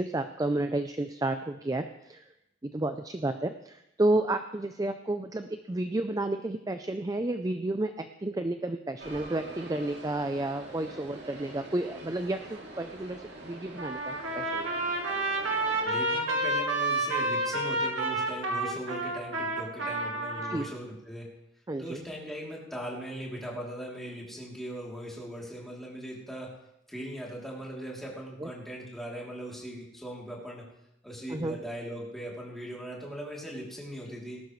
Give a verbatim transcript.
से आपका monetisation start हो गया है, ये तो बहुत अच्छी बात है। तो आपने जैसे आपको मतलब एक वीडियो बनाने का ही पैशन है या वीडियो में एक्टिंग करने का भी पैशन है? मतलब एक्टिंग करने का या वॉइस ओवर करने का कोई मतलब या फिर पर्टिकुलर सिर्फ़ वीडियो बनाने का पैशन है? देखिए, पहले मैंने जैसे लिप सिंक होते थे उस टाइम वॉइस ओवर के टाइम टिकटॉक के टाइम अपने जी। वॉइस ओवर करते थे। हाँ तो उस जी। टाइम क्या है कि मैं तालमेल नहीं बिठा पाता था मेरी लिप सिंक की और वॉइस ओवर से, मतलब मुझे इतना फ़ील नहीं आता था। मतलब जैसे अपन ठीक है। कंटेंट चुरा रहे हैं, मतलब उसी सॉन्ग पे अपन उसी हाँ, ड हाँ। डायलॉग पे अपन वीडियो बना रहे हैं, तो मतलब मेरे से लिप सिंक नहीं होती थी।